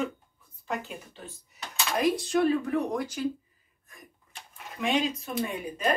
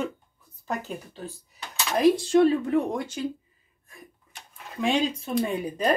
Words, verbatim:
с пакета. То есть, а еще люблю очень хмели цунели, да?